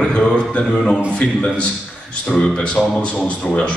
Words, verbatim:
Hört den nu någon finländsk ströper, Samuelssons tror jag.